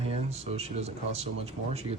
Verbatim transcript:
hand, so she doesn't cost so much more. She gets